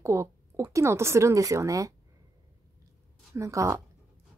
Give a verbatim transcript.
こう、大きな音するんですよね。なんか、